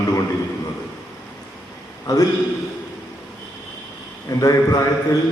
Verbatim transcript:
കണ്ടുകൊണ്ടിരിക്കുന്നത്. അതിൽ എൻ്റെ അഭിപ്രായത്തിൽ